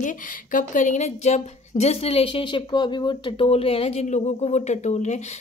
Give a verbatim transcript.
कब करेंगे ना, जब जिस रिलेशनशिप को अभी वो टटोल रहे हैं ना, जिन लोगों को वो टटोल रहे हैं,